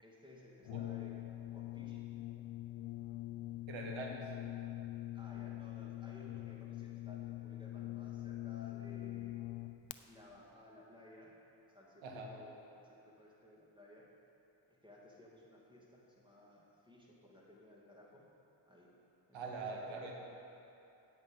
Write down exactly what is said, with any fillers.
Este es el que está en One Piece. Era de daños. Ah, ya, no, no, hay otro que me pareció que está en República de Panamá, cerca de la bajada a la playa, o sea, al Ajá. circuito, al circuito este de la playa, que antes íbamos a una fiesta que se llamaba Fish o por la técnica del carajo, ahí. Ah, Entonces, la, claro,